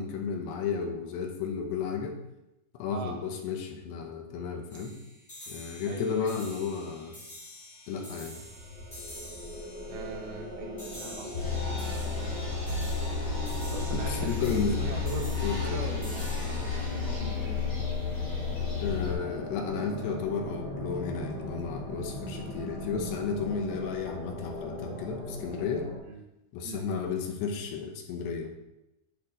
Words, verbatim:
نكمل معايا وزي الفل وكل حاجة اه اه خلاص ماشي احنا تمام فاهم. آه، غير كده ايوه بقى اللي هو لا يعني. آه، بعيد عشان اصلا بس بس الاغاني ممكن دي يعتبر مشهوره ولا لا؟ آه لا انا عيلتي يعتبر اه كلهم هنا يعني، اللي هو ما ما بسافرش كتير يعني، في بس عيلة امي اللي هي بقى هي عمتها وخالتها وكده في اسكندرية، بس احنا ما بنسافرش اسكندرية.